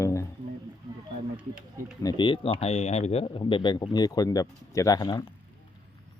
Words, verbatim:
ไม่ไม่ปิดไม่ปิดเราให้ให้ไปเถอะผมแบ่งๆผมมีคนแบบเจตนาขนาดนั้น